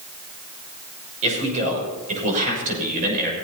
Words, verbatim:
If we go, it will have to be in an air.